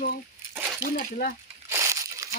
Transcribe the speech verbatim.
So, yun na sila.